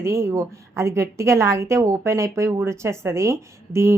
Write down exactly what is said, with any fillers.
ఇది అది గట్టిగా లాగితే ఓపెన్ అయిపోయి ఊడొచ్చేస్తుంది. దీ